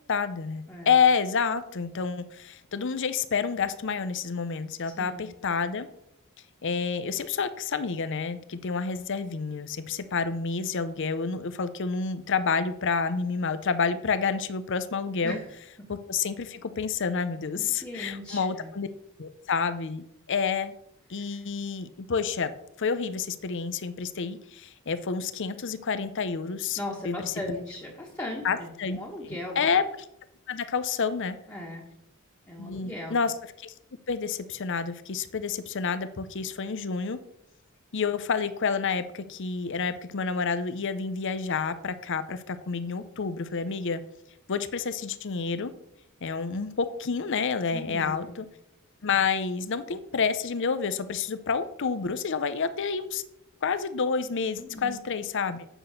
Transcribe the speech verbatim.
né. É. É, exato. Então, todo mundo já espera um gasto maior nesses momentos. E ela estava Sim. apertada. Eh, eu sempre sou essa amiga, né, que tem uma reservinha. Eu sempre separo o mês de aluguel. Eu não eu falo que eu não trabalho pra me mimar, eu trabalho pra garantir meu próximo aluguel, porque eu sempre fico pensando: "Ai, meu Deus, uma outra Gente. pandemia", sabe. É, e, poxa, foi horrível essa experiência. Eu emprestei, eh, foi uns quinhentos e quarenta euros. Nossa, é Eu emprestei pra bastante, é bastante. Um bastante. aluguel, né. É, porque é da caução, né. É, é um E, aluguel. nossa, eu fiquei super decepcionada, eu fiquei super decepcionada, porque isso foi em junho, e eu falei com ela na época que era a época que meu namorado ia vir viajar pra cá pra ficar comigo em outubro. Eu falei: "Amiga, vou te prestar esse dinheiro, é um um pouquinho, né, ela é é Uhum. alto, mas não tem pressa de me devolver, eu só preciso pra outubro", ou seja, ela vai ia ter aí uns quase dois meses, quase Uhum. três, sabe.